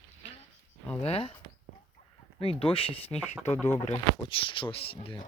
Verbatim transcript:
Але, ну і дощ, і сніг, і то добре, хоч щось іде.